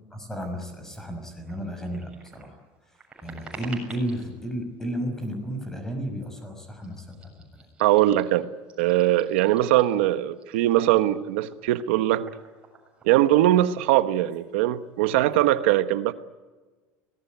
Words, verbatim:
أثر على النفس- الصحة النفسية، إنما الأغاني لأ بصراحة. يعني إيه ال- إيه اللي إيه ال- إيه اللي ممكن يكون في الأغاني بيأثر على الصحة النفسية بتاعت البنات؟ هقول لك أنا آه، يعني مثلا آه، في مثلا ناس كتير تقول لك، يعني من ضمنهم ناس صحابي يعني فاهم، وساعات انا ك- كان